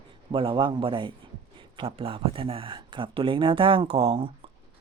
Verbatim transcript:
บ่ระวังบ่ได้ครับลาพัฒนาครับตัวเลขแนวทางของ